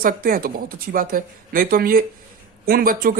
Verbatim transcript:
सकते हैं तो बहुत अच्छी बात है, नहीं तो हम ये उन बच्चों के